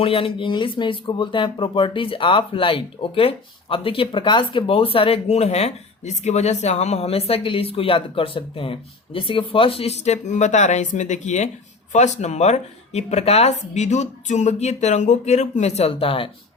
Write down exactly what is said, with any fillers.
यानी इंग्लिश में इसको बोलते हैं प्रॉपर्टीज ऑफ लाइट। ओके, अब देखिए प्रकाश के बहुत सारे गुण हैं जिसकी वजह से हम हमेशा के लिए इसको याद कर सकते हैं। जैसे कि फर्स्ट स्टेप बता रहे हैं इसमें, देखिए फर्स्ट नंबर, ये प्रकाश विद्युत चुंबकीय तरंगों के रूप में चलता है।